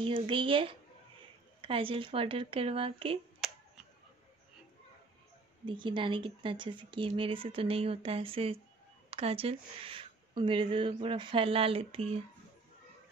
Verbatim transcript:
हो गई है काजल पाउडर करवा के। देखिए नानी कितना अच्छे से की है, मेरे से तो नहीं होता ऐसे काजल, और मेरे से तो पूरा फैला लेती है।